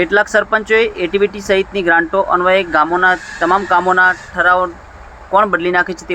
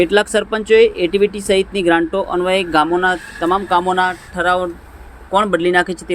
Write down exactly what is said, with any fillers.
કેટલાક સરપંચોએ એટીવીટી સહિતની ગ્રાન્ટો અન્વયે ગામોના તમામ કામોના ઠરાવો કોણ બદલી નાખે છે તે